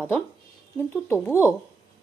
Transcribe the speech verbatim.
উৎপাদন, কিন্তু তবুও